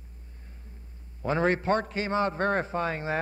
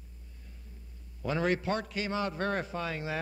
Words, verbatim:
When a report came out verifying that,